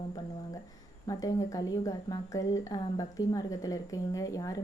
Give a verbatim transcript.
பண்ணுவாங்க. மற்றவங்க கலியுக ஆத்மாக்கள், பக்தி மார்க்கத்தில் இருக்கவங்க யாருமே